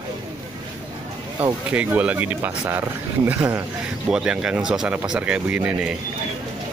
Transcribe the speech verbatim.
Oke, gue lagi di pasar. Nah, buat yang kangen suasana pasar kayak begini nih,